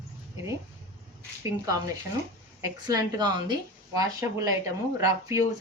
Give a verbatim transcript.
ఇది pink combination excellent గా ఉంది. Washable item, rough use